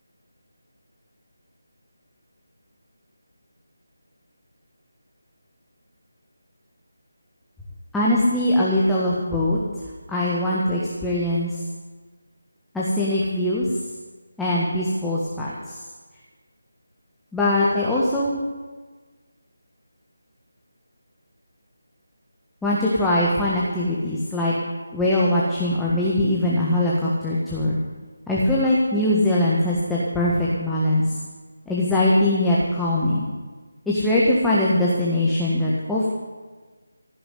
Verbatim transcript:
Honestly, a little of both. I want to experience a scenic views and peaceful spots. But I also want to try fun activities like whale watching or maybe even a helicopter tour. I feel like New Zealand has that perfect balance, exciting yet calming. It's rare to find a destination that of